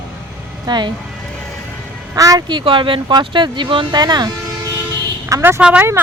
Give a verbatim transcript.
তাই আর কি করবেন, কষ্টের জীবন, তাই না? আমরা সবাই